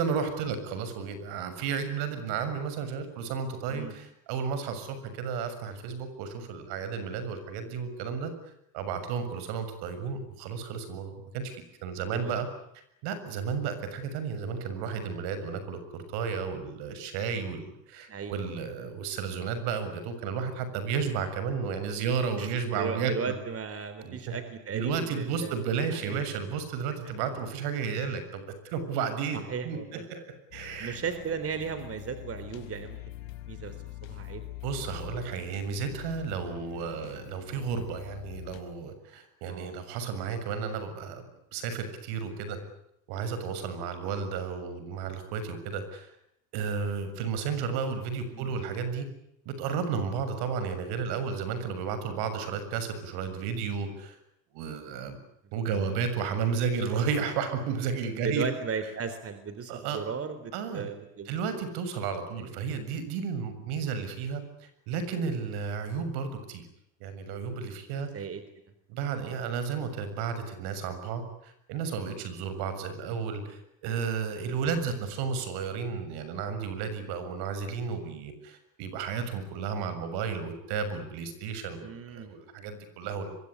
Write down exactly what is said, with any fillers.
أنا رُحت لك خلاص وجيت ع في عيد ميلاد ابن عمي مثلًا شغال كل سنة وأنت طيب، إمم. أول ما أصحى الصبح كده أفتح الفيسبوك وأشوف الأعياد الميلاد والحاجات دي والكلام ده، أبعت لهم كل سنة وأنتم طيبين وخلاص خلص الموضوع، ما كانش في كان زمان بقى لأ، زمان بقى كانت حاجة تانية، زمان كان نروح عيد الميلاد وناكل التورتاية والشاي وال أيوه. وال والسليزونات بقى والجاتوه، كان الواحد حتى بيشبع كمان ويعني زيارة ويشبع دلو وياكل. دلوقتي ما ما فيش أكل تقريبًا دلوقتي البوست ببلاش يا باشا، البوست دلوقتي تبعته ما فيش حاجة جاية لك، طب أنت وبعدين؟ صحيح والله. مش شايف كده إن هي ليها مميزات وعيوب، يعني ممكن ميزة بس قصادها عيب؟ بُص هاقول لك حاجة، هي ميزتها لو لو في غُربة، يعني لو يعني لو حصل معايا كمان إن أنا بابقى مسافر كتير وكده وعايز أتواصل مع الوالدة ومع ال إخواتي وكده، آآ في الماسنجر بقى والفيديو كول والحاجات دي بتقرّبنا من بعض طبعًا، يعني غير الأول زمان كانوا بيبعتوا لبعض شرايط كاسيت وشرايط فيديو و وجوابات وحمام زاجل رايح وحمام زاجل جاي. دلوقتي بقت أسهل، بدوسة أ زرار بت آه، دلوقتي بتوصل على طول، فهي دي دي الميزة اللي فيها، لكن العيوب برضه كتير، يعني العيوب اللي فيها زي إيه كده؟ بعد يعني أنا زي ما قُلت لك بعدِت الناس عن بعض، الناس ما بقتش تزور بعض زي الأول، آآ الولاد ذات نفسهم الصغيرين، يعني أنا عندي ولادي بقوا منعزلين وبي بيبقى حياتهم كلّها مع الموبايل والتاب والبلاي ستيشن وال إمم. والحاجات دي كلّها وال